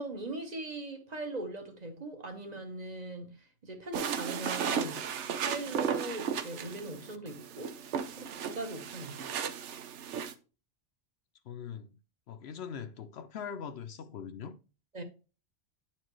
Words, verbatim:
이미지 파일로 올려도 되고 아니면은 이제 편집 가능한 파일로 이제 올리는 옵션도 있고 두 가지 옵션이 있어요. 저는 막 예전에 또 카페 알바도 했었거든요. 네.